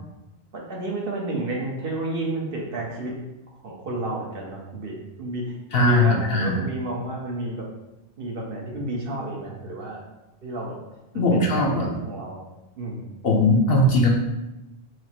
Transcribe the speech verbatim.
มันอันนี้มันก็เป็นหนึ่งในเทคโนโลยีที่มันเปลี่ยนแปลงชีวิตของคนเราเหมือนกันเนาะคุณบีคุณบีคุใช่ณบีว่าครับใช่ หรือว่าคุณบีมองว่ามันมีแบบมีแบบไหนที่คุณบีชอบอีกไหมหรือว่าที่เราแบบมันผมเปลี่ยนแปลงชีชอบแบบวิตของเราอืมผมเอาจริงๆ